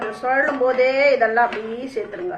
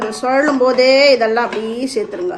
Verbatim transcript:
சுழலும் போதே இதெல்லாம் அப்படியே சேர்த்துருங்க.